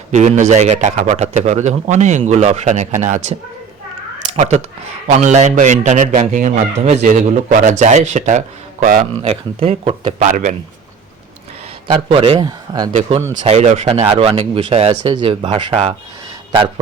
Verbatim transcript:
বিভিন্ন জায়গায় টাকা পাঠাতে পারো। দেখুন অনেকগুলো অপশান এখানে আছে, অর্থাৎ অনলাইন বা ইন্টারনেট ব্যাংকিংয়ের মাধ্যমে যেগুলো করা যায় সেটা এখান থেকে করতে পারবেন। তারপরে দেখুন সাইড অপশানে আরও অনেক বিষয় আছে, যে ভাষা, তারপর